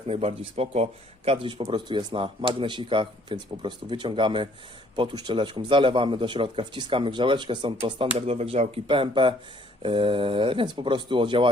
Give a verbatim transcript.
najbardziej spoko. Cartridge po prostu jest na magnesikach, więc po prostu wyciągamy, pod uszczeleczką zalewamy do środka, wciskamy grzałeczkę, są to standardowe grzałki P M P, yy, więc po prostu działają